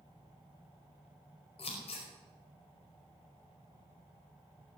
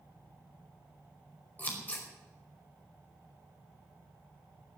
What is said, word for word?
(no speech)